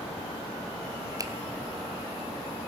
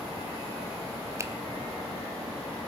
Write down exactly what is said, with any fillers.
(no speech)